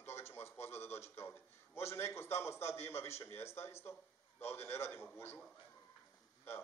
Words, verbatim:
toga ćemo vas pozvati da dođete ovdje. Može neko tamo stati gdje ima više mjesta isto, da ovdje ne radimo gužu. Evo.